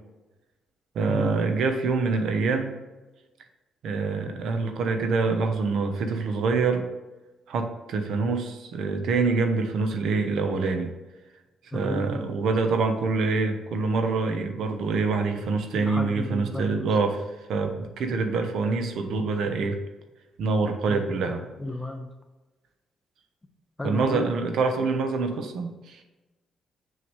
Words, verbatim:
فجاء في يوم من الأيام، آه، أهل القرية كده لاحظوا إنه في طفل صغير حط فانوس آه، تاني جنب الفانوس الإيه الأولاني. ف... اه. وبدأ طبعا كل إيه كل مرة ي- برضه إيه واحد يجيب فانوس تاني ويجيب يحدد فانوس تالت، الفانوس. اه فكترت بقى الفوانيس والضوء بدأ إيه ينور القرية كلها. ايوه. حلو أوي. فالمغزى، تعرف تقول المغزى من القصة؟